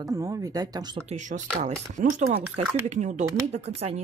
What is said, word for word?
Но, видать, там что-то еще осталось. Ну, что могу сказать, тюбик неудобный, до конца не